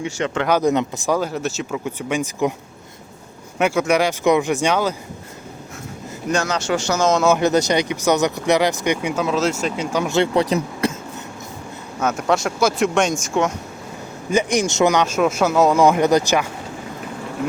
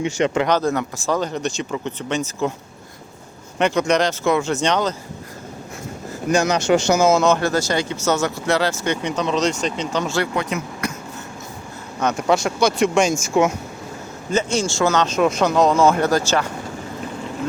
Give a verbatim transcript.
Більше я пригадую, нам писали глядачі про Коцюбинську. Ми Котляревського вже зняли. Для нашого шанованого глядача, який писав за Котляревського, як він там родився, як він там жив потім. А тепер ще Коцюбинську. Для іншого нашого шанованого глядача.